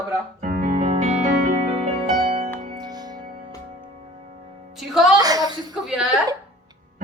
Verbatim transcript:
Dobra. Cicho, ona wszystko wie.